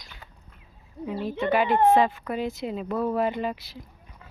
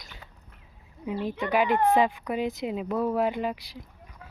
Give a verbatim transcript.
અને એ તો ગાડી સાફ કરે છે ને બહુ વાર લાગશે.